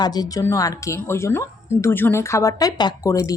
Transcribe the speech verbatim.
কাজের জন্য আর কি, ওই জন্য দুজনের খাবারটাই প্যাক করে দিই।